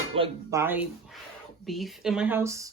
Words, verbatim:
like buy beef in my house